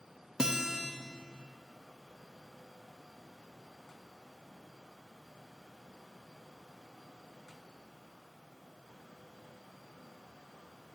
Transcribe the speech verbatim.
(no speech)